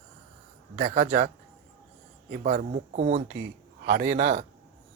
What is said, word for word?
দেখা যাক এবার মুখ্যমন্ত্রী হারে না।